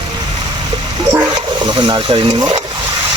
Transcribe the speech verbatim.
কোনো নার্সারি নিব